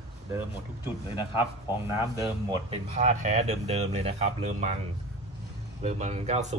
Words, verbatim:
เดิมหมดทุกจุดเลยนะครับฟองน้ำเดิมหมดเป็นผ้าแท้เดิมๆเลยนะครับเลอมังเลอมังเก้าสิบ